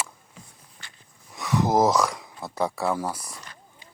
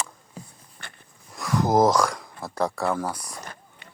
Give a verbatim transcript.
Ох, отака в нас